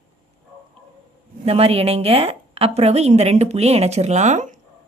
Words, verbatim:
இந்த மாதிரி இணைங்க. அப்புறம் இந்த ரெண்டு புள்ளியும் இணைச்சிடலாம்.